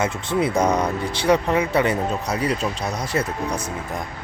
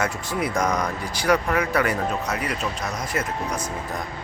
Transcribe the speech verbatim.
잘 죽습니다. 이제 칠월 팔월 달에는 좀 관리를 좀 잘 하셔야 될 것 같습니다.